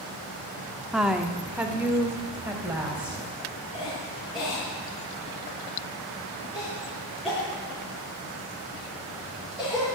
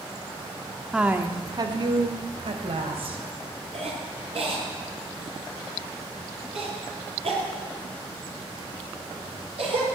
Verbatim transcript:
Hi, have you at last?